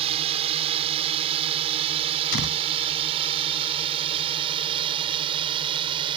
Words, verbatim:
(no speech)